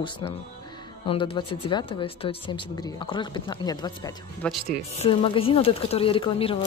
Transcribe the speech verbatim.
вкусным. Он до двадцать девятого и стоит семьдесят гривен. А кролик пятнадцать... Нет, двадцать пять. двадцать четыре. С магазина вот этот, который я рекламировала